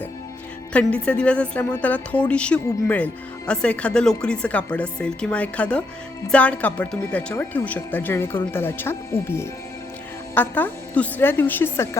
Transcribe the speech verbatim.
थंडीचे दिवस असल्यामुळे त्याला थोडीशी ऊब मिळेल असं एखादं लोकरीचं कापड असेल किंवा एखादं जाड कापड तुम्ही त्याच्यावर ठेवू शकता, जेणेकरून त्याला छान ऊब येईल. आता दुसऱ्या दिवशी सकाळ